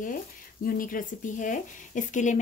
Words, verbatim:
ये unique recipe है। इसके लिए